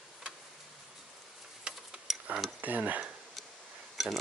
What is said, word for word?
And then, then